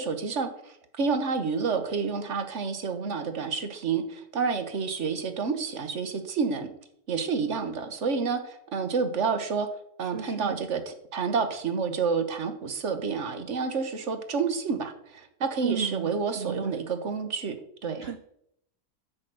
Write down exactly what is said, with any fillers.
手机上可以用它娱乐，可以用它看一些无脑的短视频，当然也可以学一些东西啊，学一些技能，也是一样的。所以呢，嗯，就不要说，嗯，碰到这个谈到屏幕就谈虎色变啊，一定要就是说中性吧，它可以是为嗯，我所用的一个工具，对。